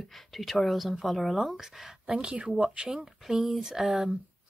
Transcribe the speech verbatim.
tutorials and follow alongs. Thank you for watching. Please um